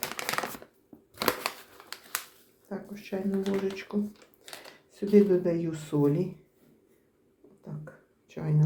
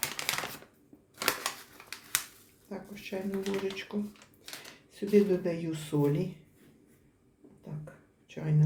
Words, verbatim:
Також чайну ложечку. Сюди додаю солі. Так, чайну